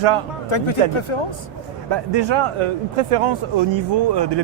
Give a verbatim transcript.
Déjà, tu as une petite préférence ? Bah, déjà, euh, une préférence au niveau euh, de